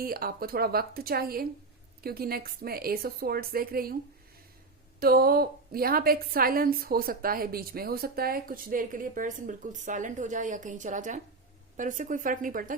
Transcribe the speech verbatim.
आपको थोड़ा वक्त चाहिए क्योंकि नेक्स्ट मैं एस ऑफ स्वॉर्ड्स देख रही हूँ। तो यहाँ पे एक साइलेंस हो सकता है, बीच में हो सकता है कुछ देर के लिए पर्सन बिल्कुल साइलेंट हो जाए या कहीं चला जाए, पर उससे कोई फर्क नहीं पड़ता